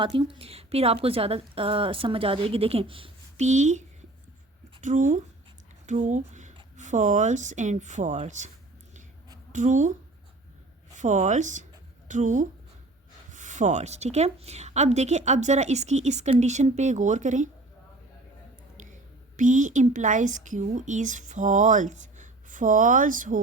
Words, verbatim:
आती हूँ, फिर आपको ज़्यादा समझ आ जाएगी। देखें, P true true false and false, true false true false, ठीक है। अब देखें, अब ज़रा इसकी इस कंडीशन पे गौर करें, P implies Q is false, false हो